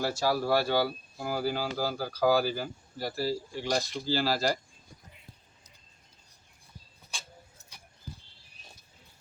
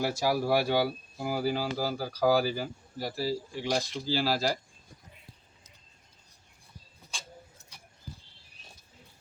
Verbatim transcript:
চাল ধোয়া জল পনেরো দিন অন্তর অন্তর খাওয়া দিবেন যাতে এগুলা শুকিয়ে না যায়।